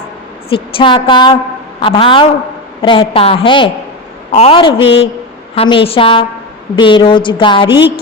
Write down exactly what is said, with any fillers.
शिक्षा का अभाव रहता है और वे हमेशा बेरोजगारी